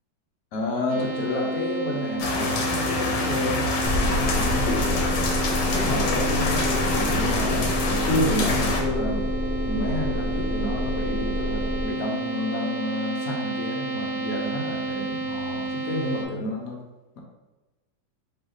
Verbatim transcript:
Ờ, thực sự là cái bên này họ cũng OK, họ cũng chịu được. Cái hồi cái cái hồi xưa thì bạn hồi xưa là mười mấy hai mươi năm trước thì nó nó bị, tức là bị tâm tâm, ơ, xăng này kia á, nhưng mà giờ là hết rồi, tại họ thiết kế những vật dụng nó nó